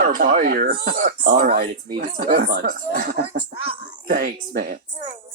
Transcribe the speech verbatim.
Or my ear. All right, it's me that's gonna punch. Thanks, man.